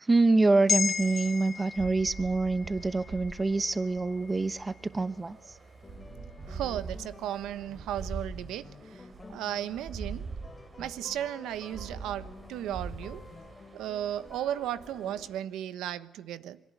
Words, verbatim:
Hmm, you're tempting me. My partner is more into the documentaries, so we always have to compromise. Oh, that's a common household debate. I imagine my sister and I used ar- to argue uh, over what to watch when we live together.